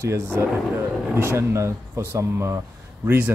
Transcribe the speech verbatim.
Year's uh, edition uh, for some uh, reason.